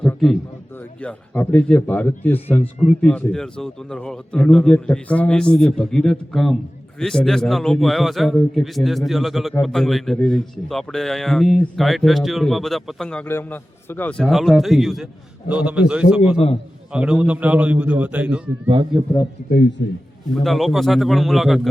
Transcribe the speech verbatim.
થકી આપણી જે ભારતીય સંસ્કૃતિ છે એનું જે ટકાનું જે ભગીરથ કામ વીસ દેશના લોકો આવ્યા છે, વીસ દેશથી અલગ અલગ પતંગ લઈને. તો આપણે અહીંયા કાઇટ ફેસ્ટિવલમાં બધા પતંગ આગળ હમણાં સગાવશે, ચાલુ થઈ ગયું છે. જો તમે જોઈ શકો છો આગળ, હું તમને આલો એ બધું બતાવી દઉં. ભાગ્ય પ્રાપ્ત થયું છે. બધા લોકો સાથે પણ મુલાકાત